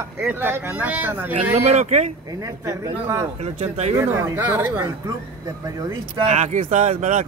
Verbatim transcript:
Esta canasta navideña. ¿El número qué? En esta rifa. El ochenta y uno. Acá arriba. El Club de Periodistas. Aquí está, es verdad.